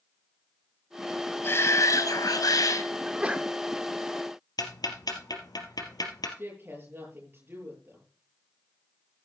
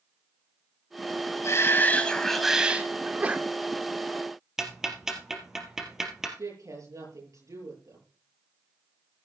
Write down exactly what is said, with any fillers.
Dick has nothing to do with them.